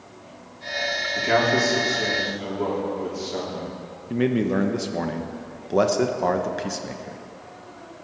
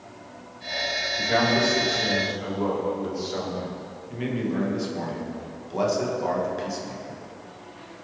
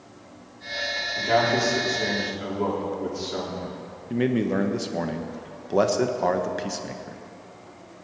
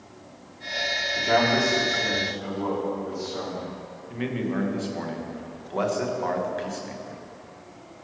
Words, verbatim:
Countess exchanged a look with Sonia. "You made me learn this morning, 'Blessed are the peacemakers.'"